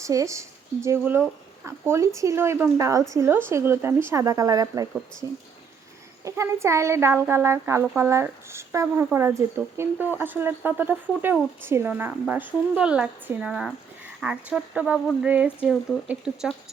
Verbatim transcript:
শেষ, যেগুলো কলি ছিল এবং ডাল ছিল সেগুলোতে আমি সাদা কালার অ্যাপ্লাই করছি। এখানে চাইলে ডাল কালার, কালো কালার ব্যবহার করা যেত, কিন্তু আসলে ততটা ফুটে উঠছিল না বা সুন্দর লাগছিল না। আর ছোট্ট বাবুর ড্রেস যেহেতু একটু চকচক